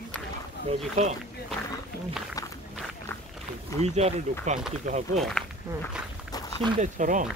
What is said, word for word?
여기서 의자를 놓고 앉기도 하고 응. 침대처럼